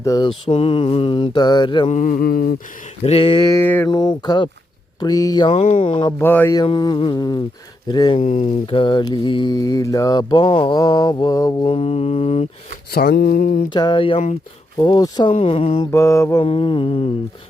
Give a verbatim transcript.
സുന്ദരം രേണുകപ്രിയാഭയം രംഗലീലഭാവവും സഞ്ജയം ഓ സംഭവം